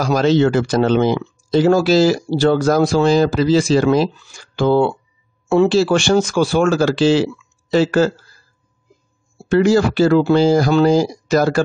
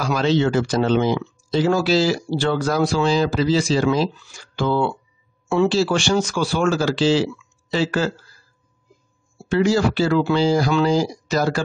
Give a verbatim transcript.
हमारे YouTube channel में। इग्नो के जो एग्ज़ाम्स हुए हैं प्रीवियस ईयर में, तो उनके क्वेश्चंस को सोल्व करके एक पीडीएफ के रूप में हमने तैयार कर